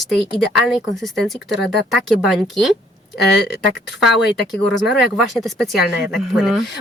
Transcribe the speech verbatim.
tej idealnej konsystencji, która da takie bańki, tak trwałe i takiego rozmiaru, jak właśnie te specjalne jednak płyny.